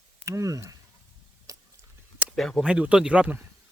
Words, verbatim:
อืมเดี๋ยวผมให้ดูต้นอีกรอบนึง